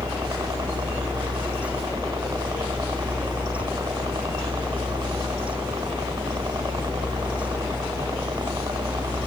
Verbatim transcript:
(no speech)